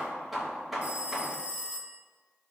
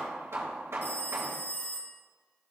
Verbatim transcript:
(no speech)